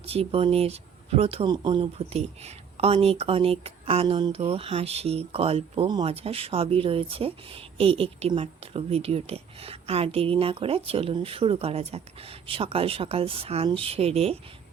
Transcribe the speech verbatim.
জীবনের প্রথম অনুভূতি। অনেক অনেক আনন্দ, হাসি, গল্প, মজা সবই রয়েছে এই একটি মাত্র ভিডিওতে। আর দেরি না করে চলুন শুরু করা যাক। সকাল সকাল স্নান সেরে